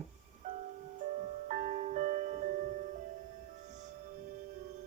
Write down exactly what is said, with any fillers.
(no speech)